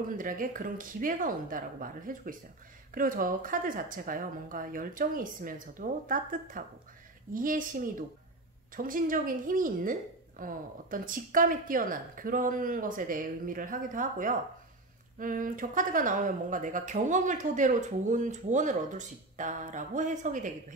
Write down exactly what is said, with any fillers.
여러분들에게 그런 기회가 온다라고 말을 해주고 있어요. 그리고 저 카드 자체가요, 뭔가 열정이 있으면서도 따뜻하고 이해심이 높고 정신적인 힘이 있는 어, 어떤 직감이 뛰어난 그런 것에 대해 의미를 하기도 하고요. 음, 저 카드가 나오면 뭔가 내가 경험을 토대로 좋은 조언을 얻을 수 있다라고 해석이 되기도 해요.